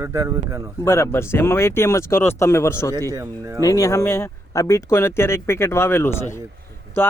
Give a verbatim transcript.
અઢાર વીઘાનો બરાબર છે. એમાં એટીએમ જ કરો છો તમે વર્ષોથી? એની સામે આ બીટકોઈન અત્યારે એક પેકેટ વાવેલું છે. તો